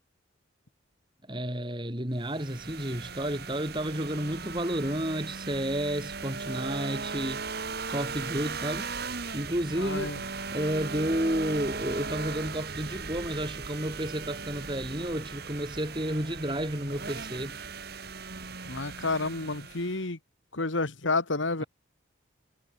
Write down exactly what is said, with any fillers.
é, lineares, assim, de história e tal, eu tava jogando muito Valorant, C S, Fortnite, Call of Duty, sabe? Inclusive, é, deu, eu tava jogando Call of Duty de boa, mas acho que como meu P C tá ficando velhinho, eu tive, comecei a ter erro de drive no meu P C. Ah, caramba, mano, que coisa chata, né, velho?